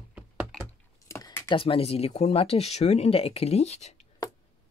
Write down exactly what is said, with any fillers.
dass meine Silikonmatte schön in der Ecke liegt.